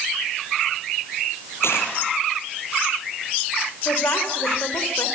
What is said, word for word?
So that's the purple